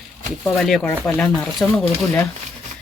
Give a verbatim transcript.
ഇപ്പോൾ വലിയ കുഴപ്പമില്ല, നിറച്ചൊന്നും കൊടുക്കില്ല.